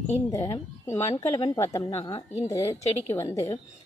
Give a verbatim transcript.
இந்த மண்கலவன் பார்த்தோம்னா இந்த செடிக்கு வந்து